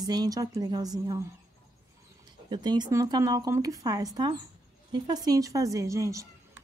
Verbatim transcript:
Gente, olha que legalzinho, ó. Eu tenho isso no canal como que faz, tá? Bem facinho de fazer, gente.